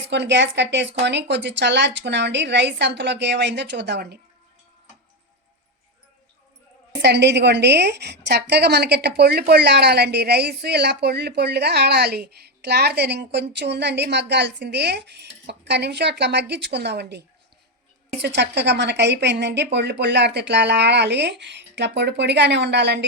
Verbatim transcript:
వేసుకొని గ్యాస్ కట్టేసుకొని కొంచెం చల్లార్చుకున్నామండి. రైస్ అంతలోకి ఏమైందో చూద్దామండి అండి. ఇదిగోండి చక్కగా మనకిట్ట పొళ్ళు పొళ్ళు ఆడాలండి. రైస్ ఇలా పొళ్ళు పొళ్ళుగా ఆడాలి. ఇట్లా ఆడితే ఇంకొంచెం ఉందండి మగ్గాల్సింది. ఒక్క నిమిషం అట్లా మగ్గించుకుందామండి. రైస్ చక్కగా మనకు అయిపోయిందండి. పొళ్ళు పొళ్ళు ఆడితే ఇట్లా అలా ఆడాలి. ఇట్లా పొడి పొడిగానే ఉండాలండి.